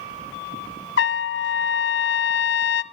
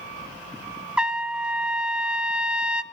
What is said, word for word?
(no speech)